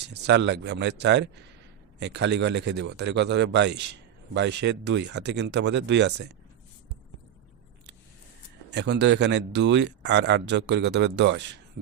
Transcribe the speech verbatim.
চার লাগবে, আমরা চার এই খালি ঘর লিখে দেবো, তাহলে কত হবে বাইশ, বাইশের দুই, হাতে কিন্তু আমাদের দুই আছে। এখন তো এখানে দুই আর আট যোগ করে কত হবে দশ,